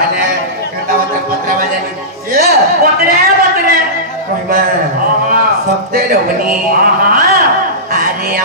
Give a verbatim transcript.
ada kata watak patra majani ya patra patra koi ma sabte do bani